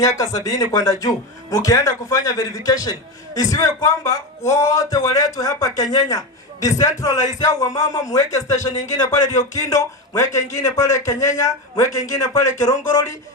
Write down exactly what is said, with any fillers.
miaka sabini kwenda juu, ukienda kufanya verification, isiwe kwamba wote waletwe hapa Kenyenya. Decentralize au wamama muweke station nyingine pale Rio Kindo, muweke nyingine pale Kenyenya, muweke nyingine pale Kirongoroli.